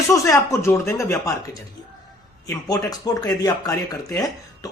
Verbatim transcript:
देशों से आपको जोड़ देंगे व्यापार के जरिए। इंपोर्ट एक्सपोर्ट का यदि आप कार्य करते हैं तो